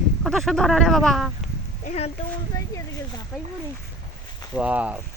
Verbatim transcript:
কত সুন্দর রে বাবা। এখন তো মনে হয় এদিকে ঝাপাই পড়ি। ওয়াও